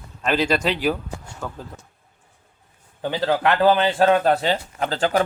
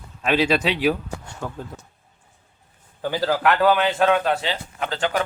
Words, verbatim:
આવી રીતે થઈ ગયું. તો મિત્રો કાઢવામાં એ સરળતા છે. આપણે ચક્કર